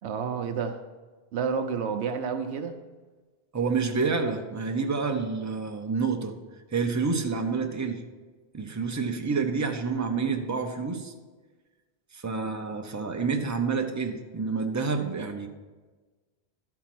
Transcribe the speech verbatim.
اه، ايه ده؟ لا يا راجل، هو بيعلى قوي كده؟ هو مش بيعلى، ما هي دي بقى ال- النقطة. هي الفلوس اللي عمالة تقل، الفلوس اللي في ايدك دي عشان هم عمالين يطبعوا فلوس. ف... فقيمتها عمالة تقل، انما الذهب يعني